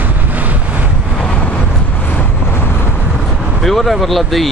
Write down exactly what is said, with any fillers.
Più ora per la D I